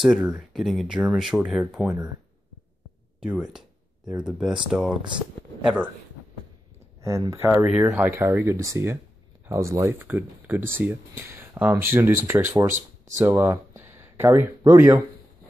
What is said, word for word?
consider getting a German short-haired pointer. Do it. They're the best dogs ever. And Kyrie here. Hi, Kyrie. Good to see you. How's life? Good good to see you. Um, she's going to do some tricks for us. So, uh, Kyrie, rodeo.